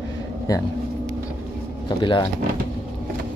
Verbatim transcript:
Yan, kabilaan.